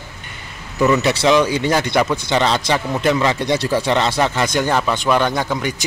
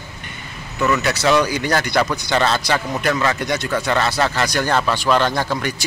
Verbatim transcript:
turun deksel ininya dicabut secara acak, kemudian merakitnya juga secara acak. Hasilnya apa? Suaranya kemericik.